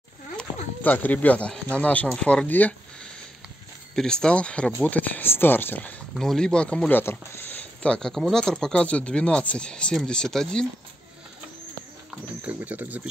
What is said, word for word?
Так, ребята, на нашем Форде перестал работать стартер, ну либо аккумулятор. Так, аккумулятор показывает двенадцать семьдесят один. Блин, как бы тебя так запечатлеть.